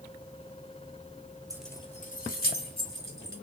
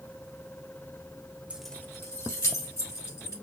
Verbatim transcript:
(no speech)